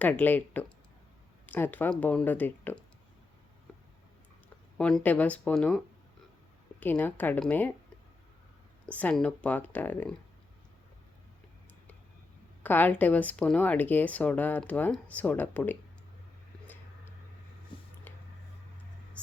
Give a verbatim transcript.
ಕಡಲೆ ಹಿಟ್ಟು ಅಥವಾ ಬೋಂಡದ ಹಿಟ್ಟು, ಒಂದು ಟೇಬಲ್ ಸ್ಪೂನುಗಿನ ಕಡಿಮೆ ಸಣ್ಣುಪ್ಪು ಹಾಕ್ತಾಯಿದ್ದೀನಿ, ಕಾಲು ಟೇಬಲ್ ಸ್ಪೂನು ಅಡುಗೆ ಸೋಡಾ ಅಥವಾ ಸೋಡಾ ಪುಡಿ,